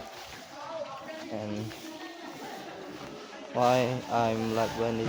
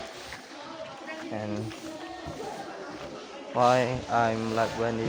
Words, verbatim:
and why I'm like when